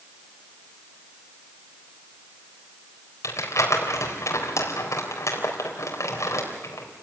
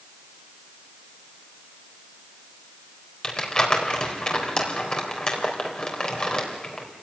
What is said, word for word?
(no speech)